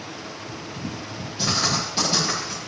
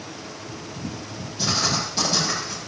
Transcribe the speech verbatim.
(no speech)